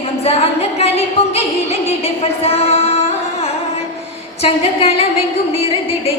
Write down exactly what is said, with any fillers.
ചങ്കക്കളമെങ്കും നിറഞ്ഞിടെ